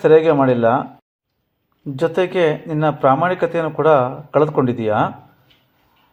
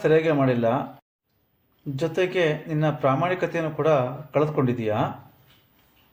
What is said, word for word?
ಸರಿಯಾಗಿ ಮಾಡಿಲ್ಲ, ಜೊತೆಗೆ ನಿನ್ನ ಪ್ರಾಮಾಣಿಕತೆಯನ್ನು ಕೂಡ ಕಳೆದುಕೊಂಡಿದ್ದೀಯಾ.